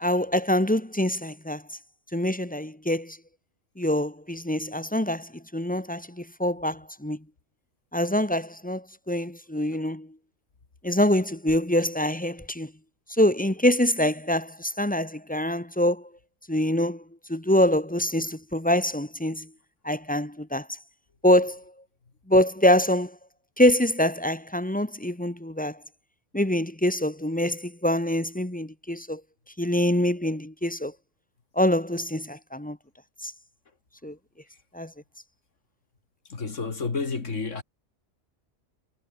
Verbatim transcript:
I, w- I can do things like that to make sure that you get your business as long as it will not actually fall back to me. As long as it's not going to, you know, it's not going to be obvious that I helped you. So in cases like that, to stand as a guarantor, to you know, to do all of those things, to provide some things, I can do that. But but there are some cases that I cannot even do that. Maybe in the case of domestic violence, maybe in the case of killing, maybe in the case of all of those things, I cannot do that. So yes, that's it. Okay, so so basically